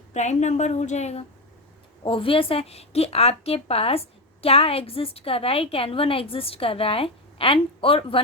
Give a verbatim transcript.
Prime number हो जाएगा। Obvious है कि आपके पास क्या एग्जिस्ट कर रहा है, एक एन वन एग्जिस्ट कर रहा है एन और वन